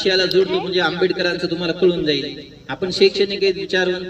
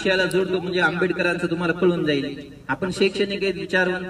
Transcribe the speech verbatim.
जोडलं म्हणजे आंबेडकरांचं तुम्हाला कळून जाईल. आपण शैक्षणिक विचारून